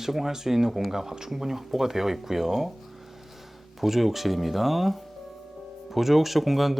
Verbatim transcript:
시공할 수 있는 공간 충분히 확보가 되어 있고요. 보조 욕실입니다. 보조 욕실 공간도